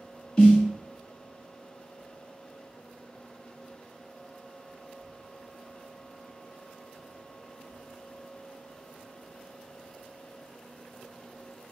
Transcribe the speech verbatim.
(no speech)